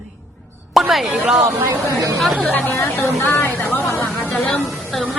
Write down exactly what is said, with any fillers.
พูดใหม่อีกรอบก็คืออันนี้เติมได้แต่ว่าหลังๆอาจจะเริ่มเติม